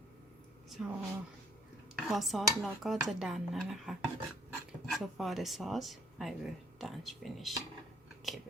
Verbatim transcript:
พอซอสเราก็จะดันนะคะ so for the sauce I will done finish keep